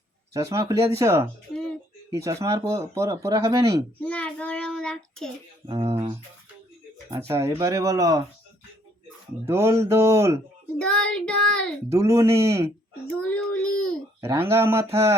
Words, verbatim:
চশমা খুলিয়া দিছ কি চশমার পরা হবে নি না গরম লাগছে আচ্ছা এবারে বলো দোল দোল দোল দোল দুলুনি দুলুনি রাঙা মাথা